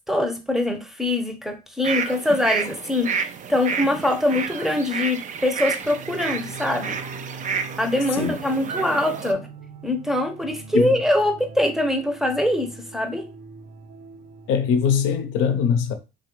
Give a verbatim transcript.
todas, por exemplo, física, química, essas áreas assim, estão com uma falta muito grande de pessoas procurando, sabe? A demanda Sim. tá muito alta. Então, por isso que eu optei também por fazer isso, sabe? É, e você entrando nessa